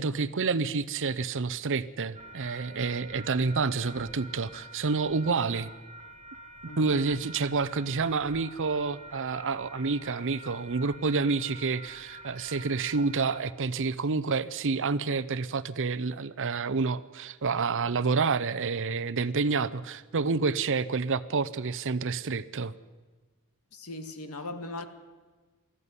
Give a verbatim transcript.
che quelle amicizie che sono strette e, e, e dall'infanzia soprattutto sono uguali. Tu- C'è qualche, diciamo, amico, eh, a- amica, amico, un gruppo di amici che eh, sei cresciuta e pensi che comunque sì, anche per il fatto che l- eh, uno va a lavorare ed è impegnato, però comunque c'è quel rapporto che è sempre stretto. Sì, sì, no, vabbè, ma